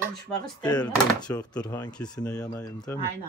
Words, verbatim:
konuşmak istemiyorum. Derdim çoktur, hangisine yanayım değil mi? Aynen.